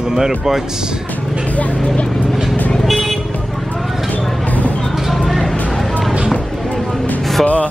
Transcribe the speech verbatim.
The motorbikes. Far